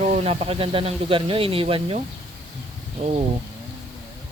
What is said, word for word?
So, napakaganda ng lugar nyo, iniwan nyo. Oo.